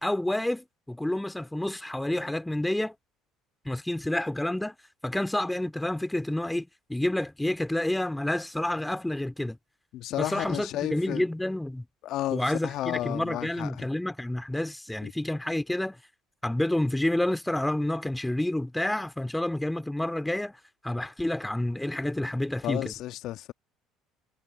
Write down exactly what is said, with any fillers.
او واقف وكلهم مثلا في النص حواليه وحاجات من دي ماسكين سلاح والكلام ده، فكان صعب يعني انت فاهم فكره ان هو ايه يجيب لك. هي كانت لا هي مالهاش صراحه قفله غير كده. بس بصراحة صراحه أنا مسلسل شايف جميل جدا و... اه وعايز احكي لك بصراحة المره معاك الجايه لما حق. اكلمك عن احداث، يعني في كام حاجه كده حبيتهم في جيمي لانستر على الرغم ان هو كان شرير وبتاع. فان شاء الله لما اكلمك المره الجايه هبقى احكي لك عن ايه الحاجات اللي حبيتها فيه وكده. خلاص قشطة.